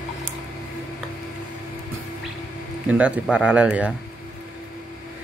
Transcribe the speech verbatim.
Ini di paralel ya.